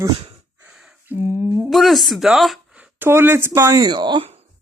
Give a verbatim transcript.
Burası da tuvalet banyo.